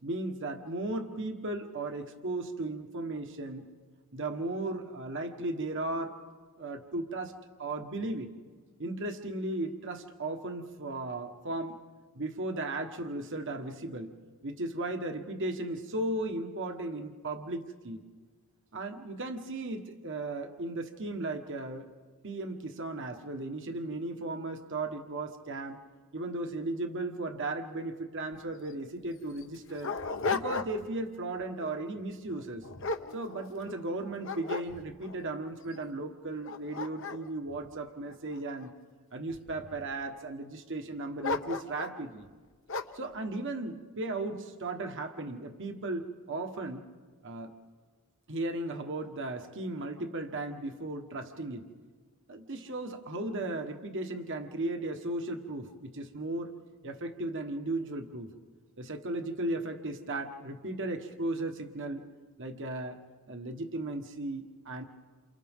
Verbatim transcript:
means that more people are exposed to information, the more uh, likely there are uh, to trust or believe it. Interestingly, trust often uh, form before the actual result are visible, which is why the reputation is so important in public scheme. And you can see it uh, in the scheme like uh, P M Kisan as well. Initially, many farmers thought it was scam. Even those eligible for direct benefit transfer were hesitant to register because they fear fraudulent or any misuses. So, but once the government began repeated announcement on local radio, T V, WhatsApp message, and a newspaper ads and registration number increased rapidly. So, and even payouts started happening. The people often uh, hearing about the scheme multiple times before trusting it. Uh, This shows how the reputation can create a social proof which is more effective than individual proof. The psychological effect is that repeated exposure signal like a, a legitimacy and